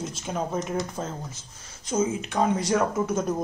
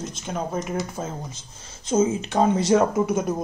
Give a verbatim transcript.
which can operate at five volts. So it can't measure up to, to the volts.